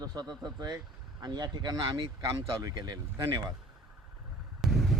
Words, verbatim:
स्वतःच आहे आणि या ठिकाणी आम्ही काम चालू केलेलं. धन्यवाद.